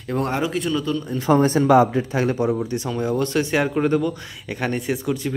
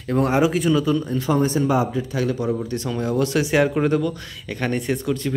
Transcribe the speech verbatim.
এবং আরও কিছু নতুন ইনফরমেশন বা আপডেট থাকলে পরবর্তী সময়ে অবশ্যই শেয়ার করে দেবো। এখানেই শেষ করছি।